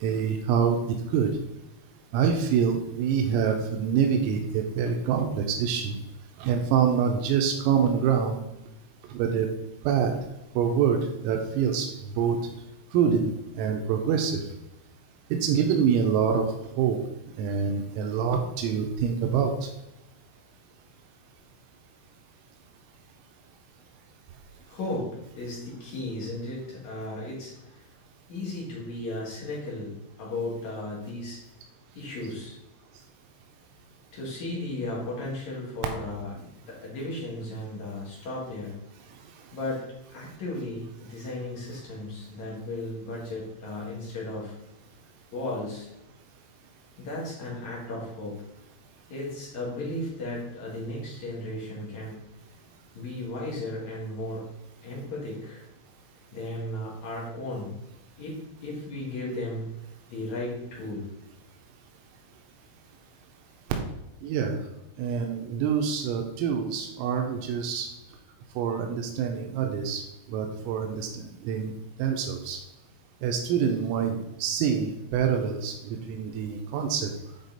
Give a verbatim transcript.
a how it could. I feel we have navigated a very complex issue and found not just common ground, but a path forward that feels both prudent and progressive. It's given me a lot of hope and a lot to think about. Hope is the key, isn't it? Uh, it's easy to be uh, cynical about uh, these issues, to see the uh, potential for uh, d- divisions and uh, stop there, but actively designing systems that build budget uh, instead of walls, that's an act of hope. It's a belief that uh, the next generation can be wiser and more empathic than uh, our own if, if we give them the right tool. Yeah, and those uh, tools aren't just for understanding others, but for understanding themselves. A student might see parallels between the concept